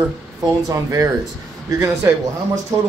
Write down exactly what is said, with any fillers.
phones on Varis. You're going to say, well, how much total